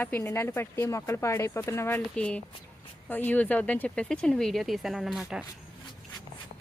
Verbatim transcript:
పిండినాలు పట్టి మొక్కలు పాడైపోతున్న వాళ్ళకి యూజ్ అవుద్దని చెప్పేసి చిన్న వీడియో తీసాను అన్నమాట.